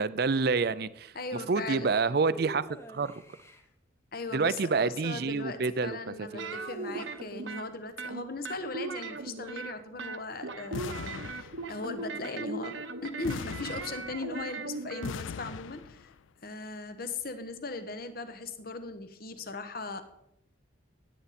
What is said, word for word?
ده اللي يعني ايوه المفروض فعلا. يبقى هو دي حفلة هو التخرج. ايوه دلوقتي بص بقى بص دي هو جي دلوقتي وبدل فعلا انا وفساتين. بتفق معاك، يعني هو دلوقتي هو بالنسبه للولاد يعني مفيش تغيير يعتبر، هو آه هو البدله يعني هو مفيش اوبشن تاني ان هو يلبسه في اي مناسبه عموما. آه بس بالنسبه للبنات بقى بحس برضو ان في بصراحه